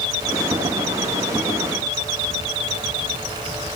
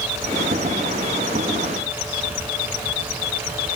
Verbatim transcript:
(no speech)